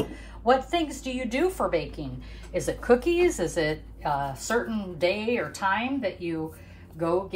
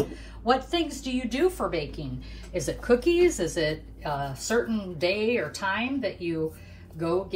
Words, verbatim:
What things do you do for baking? Is it cookies? Is it a certain day or time that you go